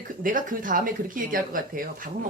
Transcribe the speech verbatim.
그, 내가 그 다음에 그렇게 얘기할 것 같아요. 밥은 먹